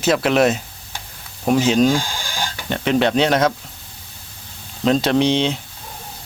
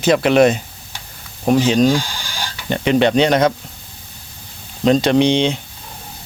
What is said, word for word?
เทียบกันเลยผมเห็นเนี่ยเป็นแบบนี้นะครับเหมือนจะมี